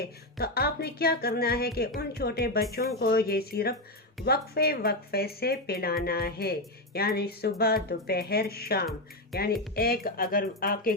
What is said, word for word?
तो आपने क्या करना है कि उन छोटे बच्चों को ये सिर्फ वक्फे वक्फे से पिलाना है, यानी सुबह दोपहर शाम। यानी एक अगर आपके